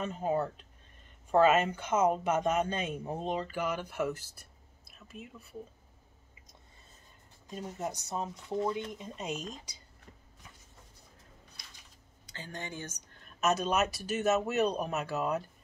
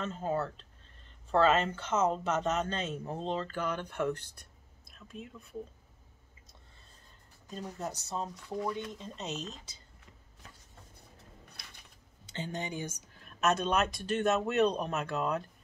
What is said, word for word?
thine heart, for I am called by thy name, O Lord God of hosts. How beautiful. Then we've got Psalm forty and eight. And that is, I delight to do thy will, O my God.